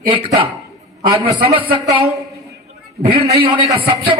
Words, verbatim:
एकता। आज मैं समझ सकता हूं भीड़ नहीं होने का सबसे